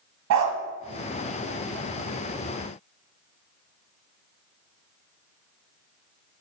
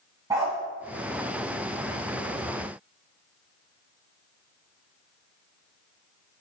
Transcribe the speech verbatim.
(no speech)